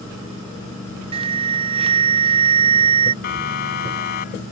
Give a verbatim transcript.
(no speech)